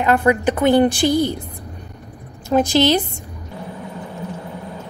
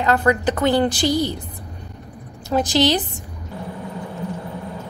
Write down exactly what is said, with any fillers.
I offered the queen cheese. Want cheese?